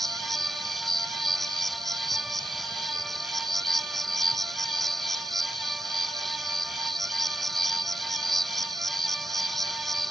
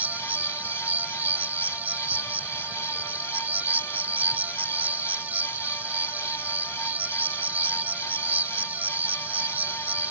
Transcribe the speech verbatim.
(no speech)